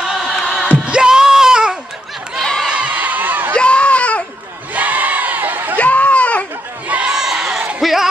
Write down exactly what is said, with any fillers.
Yeah! Yeah! Yeah! We are